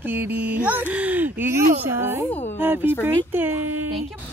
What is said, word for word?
Cutie. Elisa, happy birthday. Thank you.